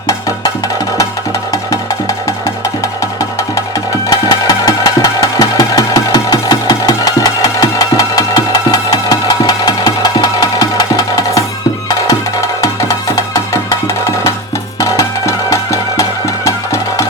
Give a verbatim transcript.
(no speech)